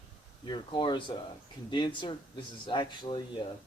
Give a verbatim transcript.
your car's uh, condenser. This is actually uh,